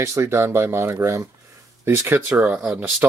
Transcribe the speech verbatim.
Nicely done by Monogram. These kits are a, a nostalgia.